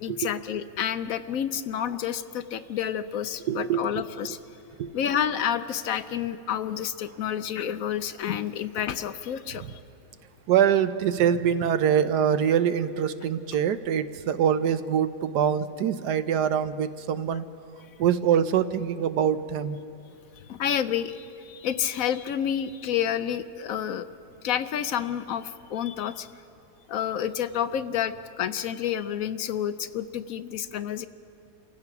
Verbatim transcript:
Exactly. And that means not just the tech developers, but all of us. We all have to stack in how this technology evolves and impacts our future. Well, this has been a, re- a really interesting chat. It's always good to bounce this idea around with someone who is also thinking about them. I agree. It's helped me clearly uh, clarify some of own thoughts. Uh, it's a topic that constantly evolving, so it's good to keep this conversation.